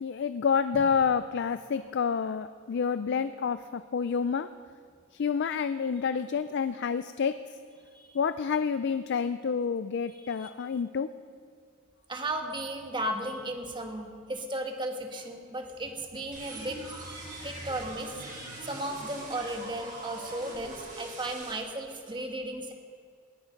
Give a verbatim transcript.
It got the classic uh, weird blend of humor, humor and intelligence and high stakes. What have you been trying to get uh, into? I have been dabbling in some historical fiction, but it's been a bit hit or miss. Some of them are, dense, are so dense, I find myself rereading